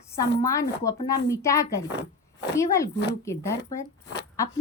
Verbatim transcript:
सम्मान को अपना मिटा करके केवल गुरु के दर पर अपने